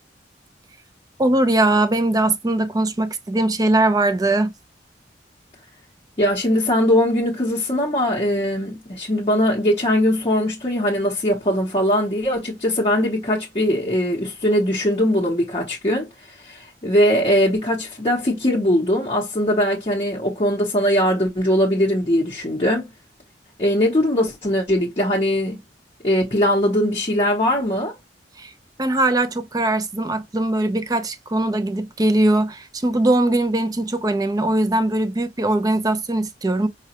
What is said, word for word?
Olur ya, benim de aslında konuşmak istediğim şeyler vardı. Ya şimdi sen doğum günü kızısın ama e, şimdi bana geçen gün sormuştun ya hani nasıl yapalım falan diye. Açıkçası ben de birkaç bir e, üstüne düşündüm bunun birkaç gün ve e, birkaç da fikir buldum. Aslında belki hani o konuda sana yardımcı olabilirim diye düşündüm. E, ne durumdasın öncelikle? Hani e, planladığın bir şeyler var mı? Ben hala çok kararsızım. Aklım böyle birkaç konuda gidip geliyor. Şimdi bu doğum günüm benim için çok önemli. O yüzden böyle büyük bir organizasyon istiyorum.